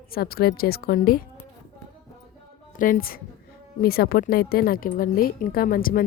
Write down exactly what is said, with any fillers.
Subscribe చేసుకోండి friends. మీ సపోర్ట్ని అయితే నాకు ఇవ్వండి. ఇంకా మంచి మంచి